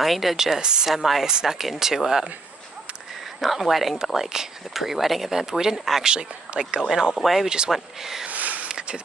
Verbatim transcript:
kinda just semi snuck into a, not wedding, but like the pre-wedding event, but we didn't actually like go in all the way. We just went